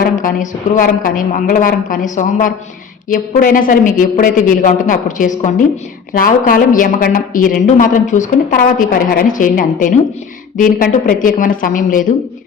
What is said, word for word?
బుధవారం కానీ, శుక్రవారం కానీ, మంగళవారం కానీ, సోమవారం ఎప్పుడైనా సరే మీకు ఎప్పుడైతే వీలుగా ఉంటుందో అప్పుడు చేసుకోండి. రావుకాలం, యమగండం ఈ రెండు మాత్రం చూసుకుని తర్వాత ఈ పరిహారాన్ని చేయండి, అంతేను. దీనికంటూ ప్రత్యేకమైన సమయం లేదు.